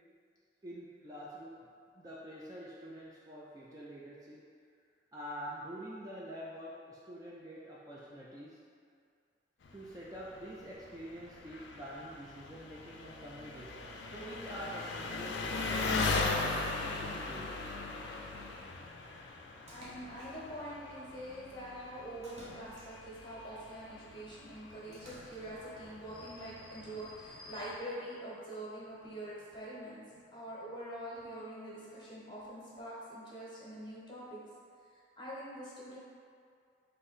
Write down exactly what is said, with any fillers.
in classroom, the pressure students for future leadership. And during the lab work, students get opportunities to set up this experience teach planning, decision making, and communication. So we are And another point we can say is that how overlooked aspect is how offline education encourages curiosity, walking like into a library, observing a peer experiments, or overall hearing the discussion often sparks interest in the new topics. I think the student